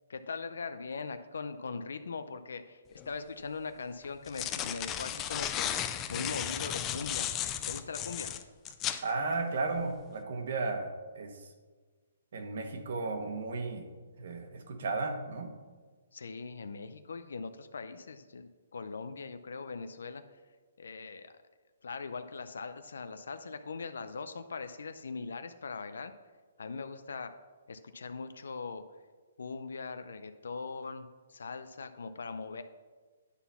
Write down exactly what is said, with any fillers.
¿Qué tal, Edgar? Bien, aquí con, con ritmo, porque estaba escuchando una canción que me, me dejó así con el muy movido de cumbia. ¿Te gusta la cumbia? Ah, claro, la cumbia es en México muy eh, escuchada, ¿no? Sí, en México y en otros países, yo- Colombia, yo creo, Venezuela. Eh, claro, igual que la salsa, la salsa y la cumbia, las dos son parecidas, similares para bailar. A mí me gusta escuchar mucho cumbia, reggaetón, salsa, como para mover.